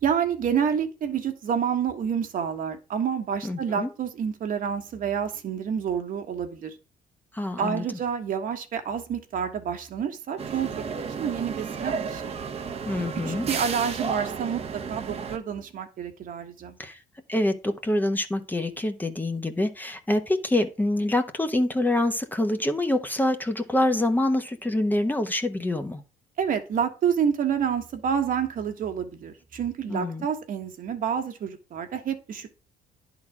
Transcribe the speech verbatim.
Yani, genellikle vücut zamanla uyum sağlar ama Hı başta hı. laktoz intoleransı veya sindirim zorluğu olabilir. A, anladım. Ayrıca yavaş ve az miktarda başlanırsa çoğu çocuk için yeni besine alışır. Hı hı. Küçük bir alerji varsa mutlaka doktora danışmak gerekir ayrıca. Evet, doktora danışmak gerekir dediğin gibi. Eee, peki, ımm, laktoz intoleransı kalıcı mı yoksa çocuklar zamanla süt ürünlerine alışabiliyor mu? Evet, laktoz intoleransı bazen kalıcı olabilir. Çünkü Hımm. laktaz enzimi bazı çocuklarda hep düşük